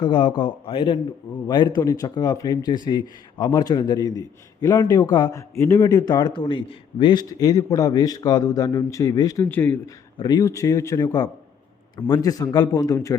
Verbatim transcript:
చక్కగా ఒక ఐరన్ వైర్తోని చక్కగా ఫ్రేమ్ చేసి అమర్చడం జరిగింది. ఇలాంటి ఒక ఇన్నోవేటివ్ థాట్తోని వేస్ట్ ఏది కూడా వేస్ట్ కాదు, దాని నుంచి వేస్ట్ నుంచి రీయూజ్ చేయొచ్చు అనే ఒక మంచి సంకల్పంతో